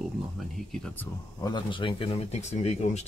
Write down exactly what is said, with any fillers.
Oben noch mein Heki dazu. Rollladenschränke, damit nichts im Weg rumsteht.